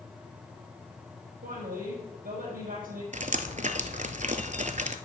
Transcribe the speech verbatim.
Finally, they'll let me vaccinate